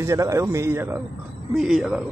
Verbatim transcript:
Jangan kau mi, jangan mi, jangan.